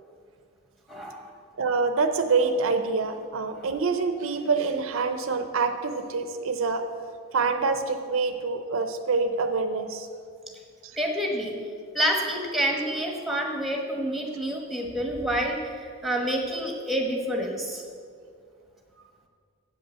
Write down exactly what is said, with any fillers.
Uh, that's a great idea. Uh, engaging people in hands on activities is a fantastic way to uh, spread awareness. Definitely. Plus, it can be a fun way to meet new people while uh, making a difference.